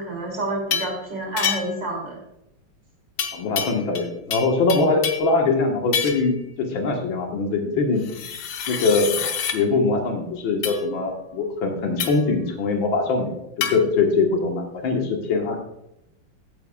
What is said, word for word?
可能稍微比较偏暗黑向的。我拿上面导演。然后说到魔幻，说到暗黑向，然后最近就前段时间嘛，不是最近，最近那个有一部魔法少女不是叫什么？我很很憧憬成为魔法少女，就这这这部动漫好像也是偏暗。